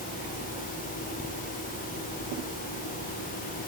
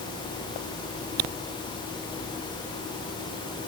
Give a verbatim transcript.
(no speech)